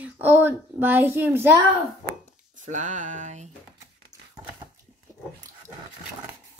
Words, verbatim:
all by himself. Fly.